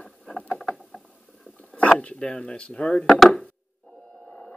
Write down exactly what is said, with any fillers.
Cinch it down nice and hard.